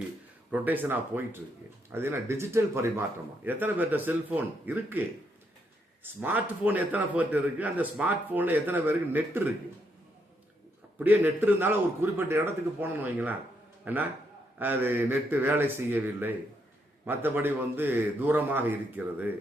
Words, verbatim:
ரொட்டேஷனா போயிட்டு இருக்கு. அது என்ன டிஜிட்டல் பரிமாற்றமா? எத்தனை பேர்ட்ட செல்போன் இருக்கு? ஸ்மார்ட் போன் எத்தனை பேர்ட்ட இருக்கு? அந்த ஸ்மார்ட் போன்ல எத்தனை பேருக்கு நெட் இருக்கு? அப்படியே நெட் இருந்தாலும் ஒரு குறிப்பிட்ட இடத்துக்கு போனோம்னு வைங்களேன், என்ன அது நெட்டு வேலை செய்யவில்லை, மற்றபடி வந்து தூரமாக இருக்கிறது.